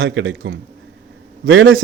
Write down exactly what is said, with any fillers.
கிடைக்கும். வேலை